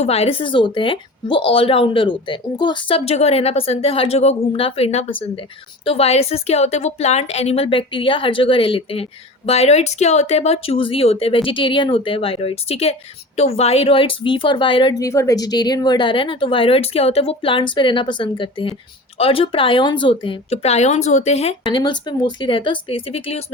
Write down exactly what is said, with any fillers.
Viruses होते हैं वो ऑलराउंडर होते हैं, उनको सब जगह रहना पसंद है, हर जगह घूमना फिरना पसंद है। तो वायरसेस क्या होते हैं, वो प्लांट एनिमल बैक्टीरिया हर जगह रह लेते हैं। वायरॉइड्स क्या होते हैं, बहुत चूजी होते हैं, वेजिटेरियन होते हैं वायरॉइड्स, ठीक है। तो viroids, we for viroids, we for vegetarian word आ रहा है ना, तो वायरॉइड्स क्या होते हैं, वो प्लांट्स पे रहना पसंद करते हैं। और जो प्रायोन्स होते हैं, जो प्रायोन्स होते हैं एनिमल्स पे मोस्टली रहता है, स्पेसिफिकली उसमें